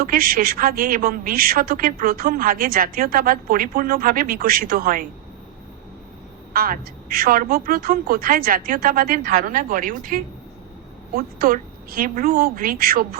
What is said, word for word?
শতকের শেষভাগে এবং বিশ শতকের প্রথম ভাগে জাতীয়তাবাদ পরিপূর্ণভাবে বিকশিত হয়। আট সর্বপ্রথম কোথায় জাতীয়তাবাদের ধারণা গড়ে ওঠে? উত্তর হিব্রু ও গ্রিক সভ্য